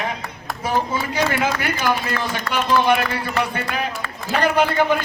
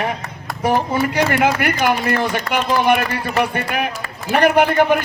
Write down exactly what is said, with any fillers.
तो उनके बिना भी काम नहीं हो सकता। वो हमारे बीच उपस्थित है। नगर पालिका